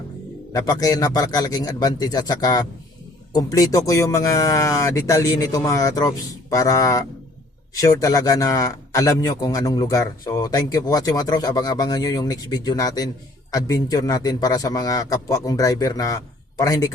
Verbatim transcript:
Napaka, napakalaking advantage at saka kumpleto ko yung mga detalye nito mga katrops para sure talaga na alam nyo kung anong lugar. So thank you for watching mga trops. Abang-abangan nyo yung next video natin, adventure natin para sa mga kapwa kong driver na para hindi